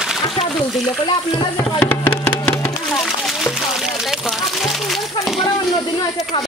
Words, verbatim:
আশা দল দিল কইলে আপনারা যে খালি করা অন্য দিন আছে খাবার